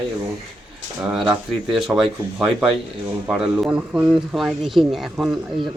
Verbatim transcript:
এবং রাত্রিতে সবাই খুব ভয় পায় এবং পাড়ার লোক এখন সময় দেখিনি এখন এই